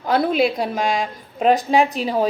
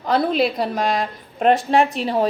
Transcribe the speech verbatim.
અનુલેખનમાં પ્રશ્નાર્થ ચિહ્ન હોય